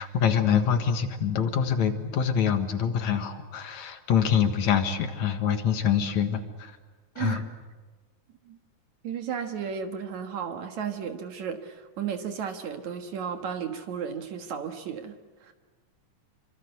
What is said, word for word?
我感觉南方天气可能都都这个都这个样子，都不太好，冬天也不下雪，哎，我还挺喜欢雪的。嗯，其实下雪也不是很好啊，下雪就是我每次下雪都需要班里出人去扫雪。